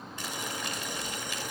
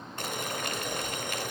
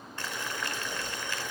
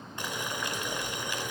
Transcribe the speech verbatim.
(no speech)